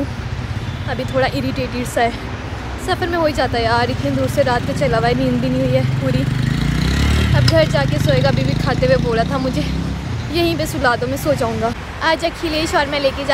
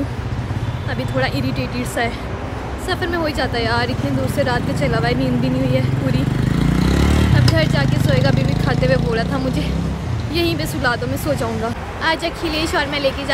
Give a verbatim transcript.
अभी थोड़ा इरिटेटेड सा है। सफ़र में हो ही जाता है यार, इतनी दूर से रात के चला हुआ है, नींद भी नहीं हुई है पूरी। अब घर जाके सोएगा। अभी भी खाते हुए बोला था मुझे यहीं पे सुला दो, मैं सो जाऊँगा। आज अखिलेश और मैं लेके